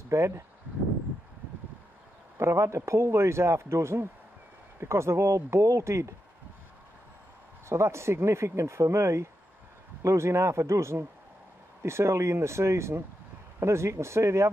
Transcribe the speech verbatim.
bed, but I've had to pull these half dozen because they've all bolted. So that's significant for me, losing half a dozen this early in the season. And as you can see, they have